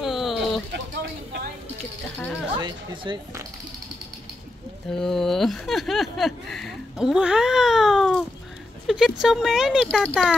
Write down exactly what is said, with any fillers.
Oh, look at the house. You see? Wow! You get so many, Tata.